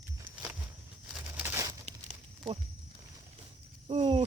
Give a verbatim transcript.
โอ้ย